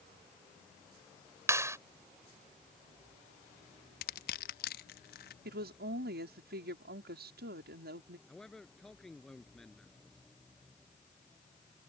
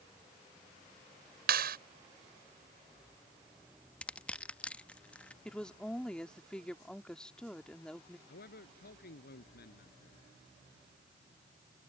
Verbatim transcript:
It was only as the figure of Anka stood in the opening. However, talking won't mend it.